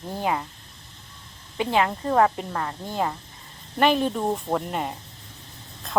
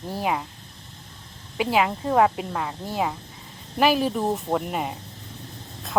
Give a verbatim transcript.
เนี่ยเป็นหยังคือว่าเป็นหมากเนี่ยในฤดูฝนน่ะเขา